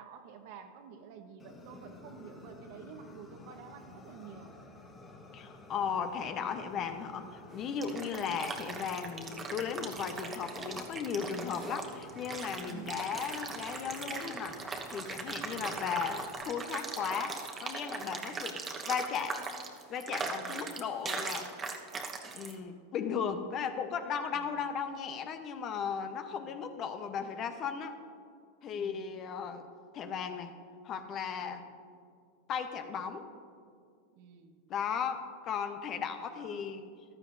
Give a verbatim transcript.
Có thẻ vàng có nghĩa là gì vậy? Tôi vẫn không hiểu về cái đấy nhưng mặc dù tôi coi đá banh rất là nhiều. Ờ, thẻ đỏ, thẻ vàng hả? Ví dụ như là thẻ vàng, tôi lấy một vài trường hợp vì nó có nhiều trường hợp lắm. Nhưng mà mình đã đã giao lưu thôi mà. Thì chẳng hạn như là bà thua sát quá, có nghĩa là bà có sự va chạm, va chạm ở cái mức độ là um, bình thường, cái là cũng có đau đau đau đau nhẹ đó, nhưng mà nó không đến mức độ mà bà phải ra sân á, thì uh, thẻ vàng này. Hoặc là tay chạm bóng đó. Còn thẻ đỏ thì